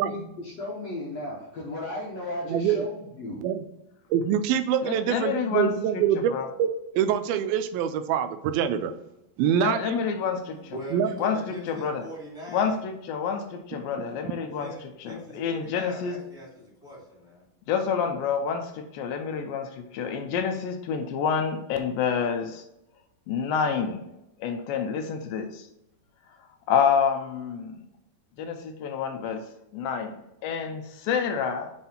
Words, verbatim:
Show me now, because what I know, I just showed you. If you keep looking at different things, it's going to tell you Ishmael's the father, progenitor. Not. Let me read one scripture. One scripture, brother. One scripture. One scripture, brother. Let me read one scripture in Genesis. Just hold on, bro. One scripture. Let me read one scripture in Genesis twenty-one and verse nine and ten. Listen to this. Um, Genesis twenty-one verse nine. And Sarah